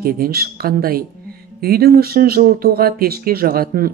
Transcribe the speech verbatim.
кеден шыққандай. Үйдің ішін жылытуға пешке жағатын